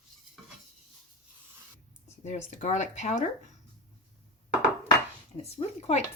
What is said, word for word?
So there's the garlic powder. And it's really quite